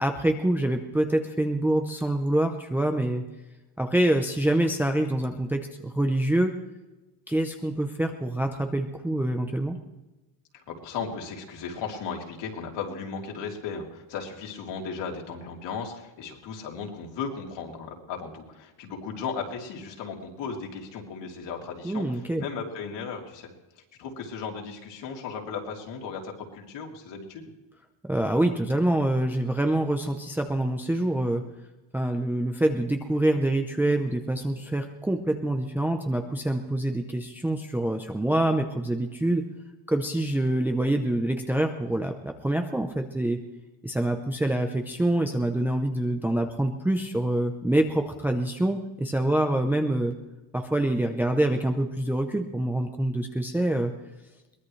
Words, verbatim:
Après coup, j'avais peut-être fait une bourde sans le vouloir, tu vois? Mais après, heu, si jamais ça arrive dans un contexte religieux, qu'est-ce qu'on peut faire pour rattraper le coup, heu, éventuellement? Ah, pour ça, on peut s'excuser franchement, expliquer qu'on n'a pas voulu manquer de respect, hein. Ça suffit souvent déjà à détendre l'ambiance et surtout, ça montre qu'on veut comprendre, hein, avant tout. Puis beaucoup de gens apprécient justement qu'on pose des questions pour mieux saisir la tradition, Mmh, OK. même après une erreur, tu sais. Tu trouves que ce genre de discussion change un peu la façon dont on regarde sa propre culture ou ses habitudes? Heu, ah oui, totalement, heu, j'ai vraiment ressenti ça pendant mon séjour, heu, enfin, le le fait de découvrir des rituels ou des façons de faire complètement différentes, ça m'a poussé à me poser des questions sur, heu, sur moi, mes propres habitudes, comme si je les voyais de de l'extérieur pour la la première fois, en fait et et ça m'a poussé à la réflexion et ça m'a donné envie de d'en apprendre plus sur, heu, mes propres traditions et savoir, heu, même, heu, parfois les les regarder avec un peu plus de recul pour me rendre compte de ce que c'est, heu